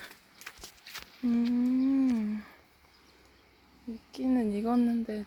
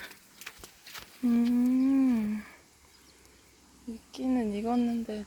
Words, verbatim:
음, 이끼는 익었는데